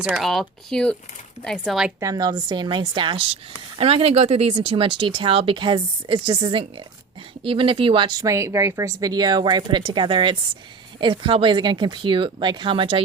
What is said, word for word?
These are all cute. I still like them. They'll just stay in my stash. I'm not going to go through these in too much detail because it just isn't, even if you watched my very first video where I put it together, it's it probably isn't going to compute like how much I